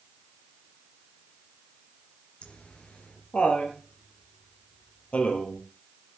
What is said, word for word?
Hi. Hello.